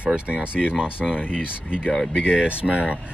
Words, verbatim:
First thing I see is my son. He's he got a big ass smile.